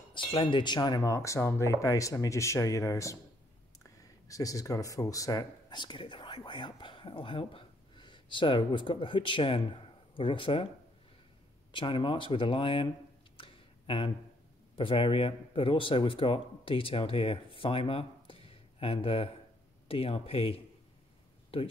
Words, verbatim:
Splendid china marks on the base. Let me just show you those. So this has got a full set. Let's get it the right way up, that'll help. So we've got the Huchen Ruther china marks with a lion and Bavaria, but also we've got detailed here Weimar and the D R P, Deutsche